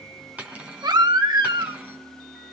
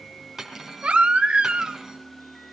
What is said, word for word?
(no speech)